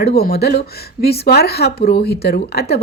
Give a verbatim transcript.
ಮಾಡುವ ಮೊದಲು ವಿಶ್ವಾರ್ಹ ಪುರೋಹಿತರು ಅಥವಾ